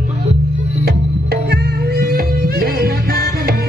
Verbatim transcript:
(no speech)